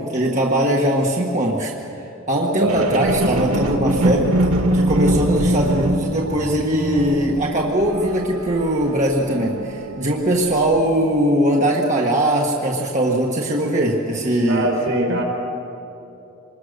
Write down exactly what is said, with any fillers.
Ele trabalha já há uns cinco anos. Há um tempo atrás estava tendo uma febre que começou nos Estados Unidos e depois ele acabou vindo aqui pro Brasil também. De um pessoal andar de palhaço para assustar os outros. Você chegou a ver esse... Ah, sim, cara.